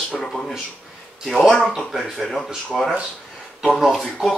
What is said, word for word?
της Πελοποννήσου και όλων των περιφερειών της χώρας τον οδικό